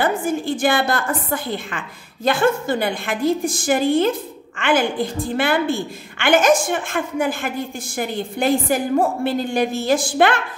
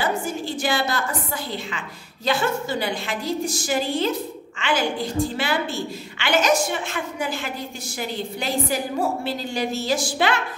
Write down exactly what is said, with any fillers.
رمز الإجابة الصحيحة. يحثنا الحديث الشريف على الاهتمام به. على إيش حثنا الحديث الشريف؟ ليس المؤمن الذي يشبع